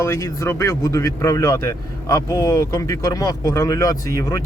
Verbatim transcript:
Але гід зробив, буду відправляти. А по комбікормах, по грануляції, вроді